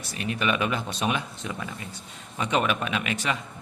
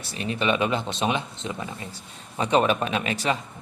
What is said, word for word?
Ini tolak dua belas, kosong lah. Sudah dapat enam x. Maka awak dapat enam x lah.